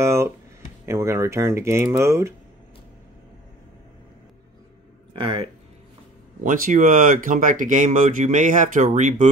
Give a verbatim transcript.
out, and we're going to return to game mode. Alright, once you uh, come back to game mode, you may have to reboot